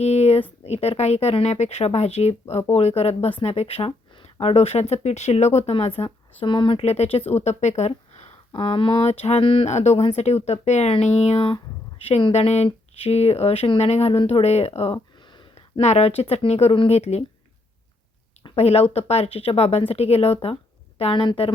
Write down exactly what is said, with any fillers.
की इतर काही करण्यापेक्षा भाजी पोळी करत बसण्यापेक्षा डोशांचं पीठ शिल्लक होतं माझं, सो मग म्हटले त्याचेच उत्तप्पे कर. मग छान दोघांसाठी उत्तप्पे आणि शेंगदाण्याची शेंगदाणे घालून थोडे नारळाची चटणी करून घेतली. पहिला उत्तप्पा आर्चीच्या बाबांसाठी केला होता, त्यानंतर